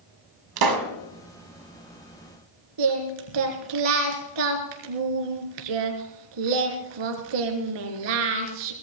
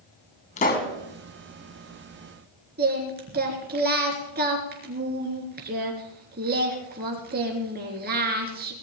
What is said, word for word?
Sinterklaas kapoentje ligt vast in mijn laadje.